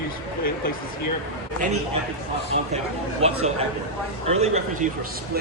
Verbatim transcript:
Places here, any ethnic contact whatsoever. Early refugees were split